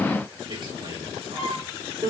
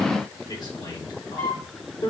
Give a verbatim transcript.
explain it.